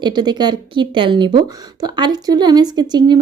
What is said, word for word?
এটা থেকে আর কি তেল নিব। তো আরেক চুলে আমি আজকে চিংড়ি